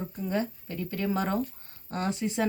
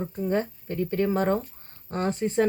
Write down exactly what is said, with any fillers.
இருக்குங்க. பெரிய பெரிய மரம். சீசன்